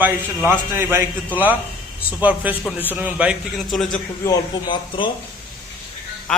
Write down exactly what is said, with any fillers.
বাইশ লাস্টের এই বাইকটি তোলা, সুপার ফ্রেশ কন্ডিশন এবং বাইকটি কিন্তু চলেছে খুবই অল্প মাত্র